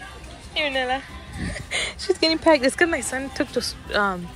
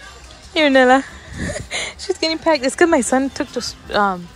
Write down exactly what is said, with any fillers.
Here, Nilla. She's getting packed. It's because my son took the um